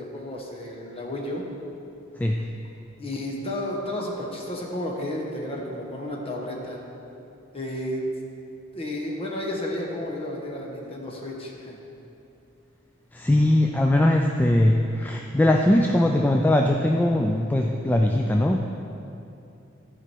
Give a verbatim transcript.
juegos de la Wii U. Sí. Y estaba, estaba súper chistoso cómo lo querían integrar como con una tableta. Eh, y bueno, ella sabía cómo iba a venir a Nintendo Switch. Sí, al menos este. De la Switch, como te comentaba, yo tengo pues la viejita, ¿no?